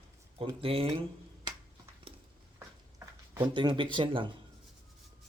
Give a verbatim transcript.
konting konting bitsin lang.